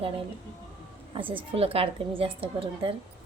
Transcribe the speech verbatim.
काढायला. असेच फुलं काढते मी जास्त करून तर.